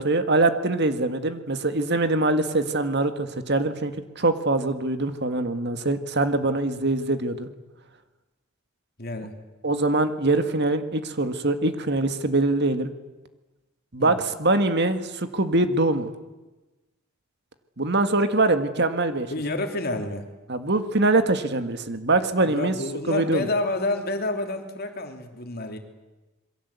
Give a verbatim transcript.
Naruto'yu. Alaaddin'i de izlemedim. Mesela izlemediğim halde seçsem Naruto seçerdim. Çünkü çok fazla duydum falan ondan. Sen, sen de bana izle izle diyordun. Yani. O zaman yarı finalin ilk sorusu. İlk finalisti belirleyelim. Bugs Evet. Bunny mi? Scooby-Doo mu? Bundan sonraki var ya mükemmel bir Bu eşleşme. yarı final mi? Ha, bu finale taşıyacağım birisini. Bugs Bunny mi? Ya bu bunlar Scooby-Doo mu? bedavadan bedavadan tura kalmış bunlar.